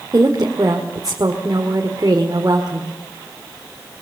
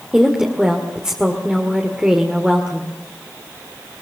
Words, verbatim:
He looked at Will, but spoke no word of greeting or welcome.